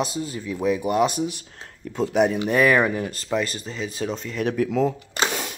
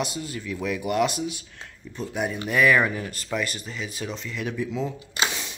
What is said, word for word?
Glasses, if you wear glasses, you put that in there and then it spaces the headset off your head a bit more.